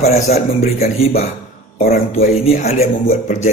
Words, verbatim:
pada saat memberikan hibah, orang tua ini ada yang membuat perjanjian